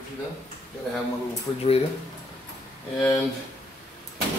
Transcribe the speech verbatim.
You know, gotta have my little refrigerator. And